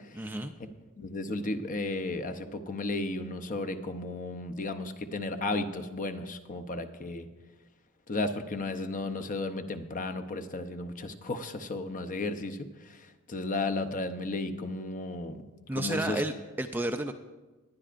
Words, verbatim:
Ujú. Entonces, ulti- eh, hace poco me leí uno sobre cómo, digamos, que tener hábitos buenos, como para que, tú sabes, porque uno a veces no, no se duerme temprano por estar haciendo muchas cosas o no hace ejercicio. Entonces, la, la otra vez me leí como, ¿No como será esos. el, el poder de los